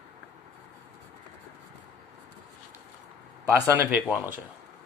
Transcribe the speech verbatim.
પાસાને ફેંકવાનો છે.